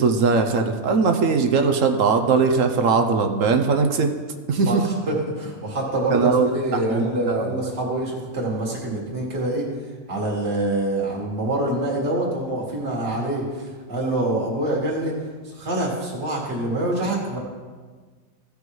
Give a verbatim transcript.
ازاي يا خالد؟ قال ما فيش، جاله شد عضلي، خاف العضلة تبان فانا كسبت. صح. وحتى كان برضه اول زميلي قال قال لاصحابه ايه، شفت لما ماسك الاتنين كده ايه على ال- على الممر المائي دوت وهم واقفين عليه. قال له ابويا قال لي خلف صباعك اللي ما يوجعك